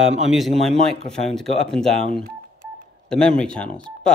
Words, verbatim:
um, I'm using my microphone to go up and down the memory channels. But